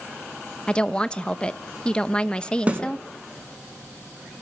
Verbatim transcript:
I don't want to help it. You don't mind my saying so?